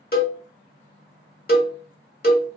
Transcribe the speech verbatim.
(no speech)